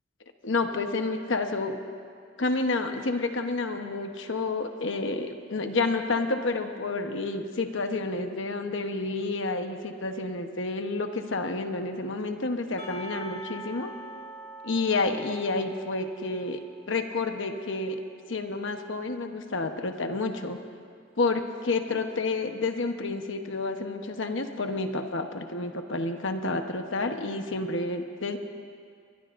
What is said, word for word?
No, pues en mi caso, caminaba, siempre he caminado mucho, eh, no- ya no tanto, pero por l- situaciones de donde vivía y situaciones de lo que estaba viviendo en ese momento, empecé a caminar muchísimo. Y ahí, y ahí fue que recordé que siendo más joven me gustaba trotar mucho, porque troté desde un principio hace muchos años por mi papá, porque a mi papá le encantaba trotar y siempre